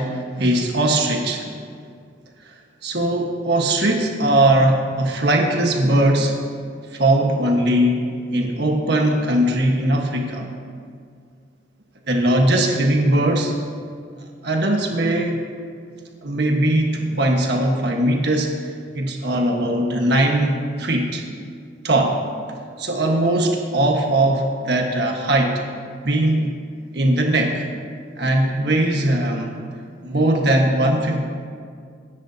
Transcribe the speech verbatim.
is ostrich. So, ostriches are a flightless birds found only in open country in Africa. The largest living birds, adults may may be two point seven five meters. It's all about nine feet tall. So almost half of that uh, height being in the neck and weighs um, more than one hundred fifty